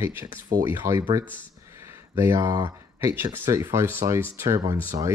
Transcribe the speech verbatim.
H X forty hybrids. They are H X thirty-five size turbine size.